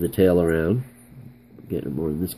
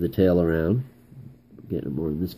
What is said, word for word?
the tail around, getting it more in this